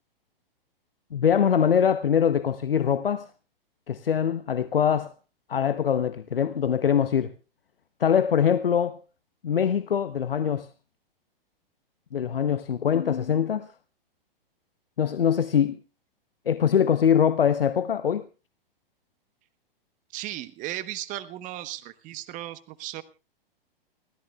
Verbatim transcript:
Veamos la manera primero de conseguir ropas que sean adecuadas a la época donde queremos, donde queremos ir. Tal vez, por ejemplo, México de los años, de los años cincuenta, sesenta. No, no sé si es posible conseguir ropa de esa época hoy. Sí, he visto algunos registros, profesor,